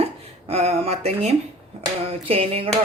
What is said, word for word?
മത്തങ്ങയും ചേനയും കൂടെ